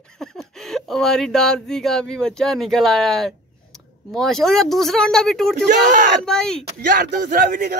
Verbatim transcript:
हमारी डांसी का भी बच्चा निकल आया है। माशा, और यार दूसरा अंडा भी टूट चुका है भाई। यार दूसरा भी निकला।